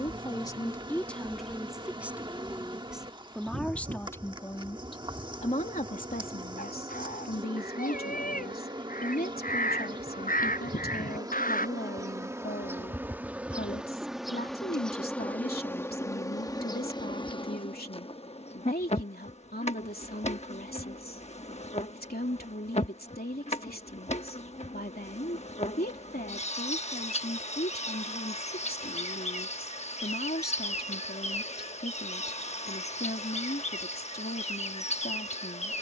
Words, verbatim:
place number eight hundred sixty leagues from our starting point. Among other specimens from these meteors, immense protracts in Equator Cavallarian Fold, comets flattened into starry shapes and unique to this part of the ocean. Waking up under the sunny caresses, it's going to relieve its daily existence. By then, we've fared four thousand eight hundred sixty leagues from our starting point with it, and it filled me with extraordinary excitement.